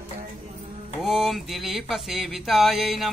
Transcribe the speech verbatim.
ओम दिलीप सेवितायै नमः।